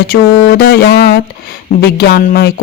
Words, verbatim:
प्रचोदयात्। विज्ञानमय